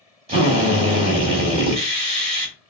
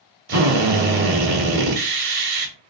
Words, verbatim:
(no speech)